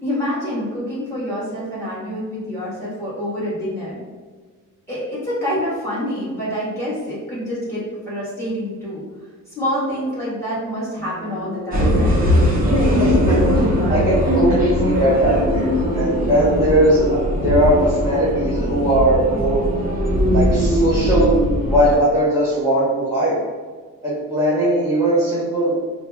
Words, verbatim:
Imagine cooking for yourself and arguing with yourself for over a dinner. I- It's a kind of funny, but I guess it could just get frustrating too. Small things like that must happen all the time, right? I can totally see that happening. And then there's there are personalities who are more like social while others just want to hide. And planning even simple